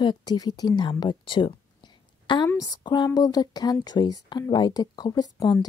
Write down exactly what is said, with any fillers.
to activity number two. Am scramble the countries and write the corresponding